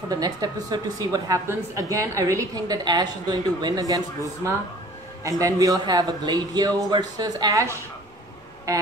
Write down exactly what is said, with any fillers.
for the next episode to see what happens. Again, I really think that Ash is going to win against Guzma, and then we'll have a Gladio versus Ash.